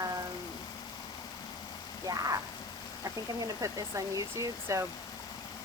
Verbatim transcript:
Um, yeah, I think I'm going to put this on YouTube, so